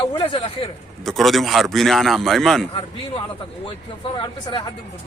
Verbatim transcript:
اولها زي الاخيره. الدكوره دي محاربين يعني يا عم ايمن؟ محاربين وعلى طق... وتتفرج على بس الاقي حد